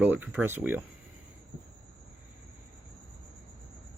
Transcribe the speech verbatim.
bullet compressor wheel.